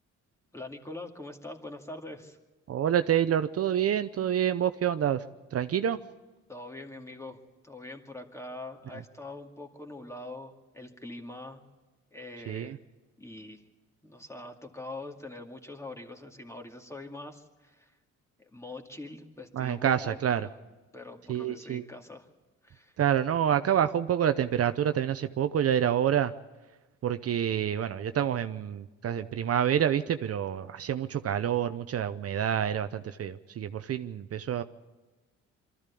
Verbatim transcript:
Hola Nicolás, ¿cómo estás? Buenas tardes. Hola Taylor, ¿todo bien? ¿Todo bien? ¿Vos qué onda? ¿Tranquilo? Todo bien, mi amigo. Todo bien por acá. Ha Bien. estado un poco nublado el clima Sí, eh, y nos ha tocado tener muchos abrigos encima. Ahorita estoy más eh, modo chill, más en casa, vestido claro. pero, pero por lo que Sí, estoy en sí. casa. Claro, no, acá bajó un poco la temperatura también hace poco, ya era hora, porque, bueno, ya estamos en casi en primavera, ¿viste? Pero hacía mucho calor, mucha humedad, era bastante feo. Así que por fin empezó a...